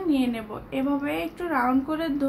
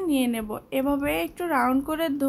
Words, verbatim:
নিয়ে নেব। এভাবে একটু রাউন্ড করে